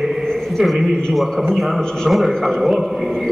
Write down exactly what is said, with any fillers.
In termini di giù a Camugnano ci sono delle case vuote, quindi